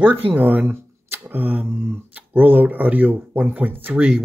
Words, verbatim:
working on um, Rollout Audio one point three.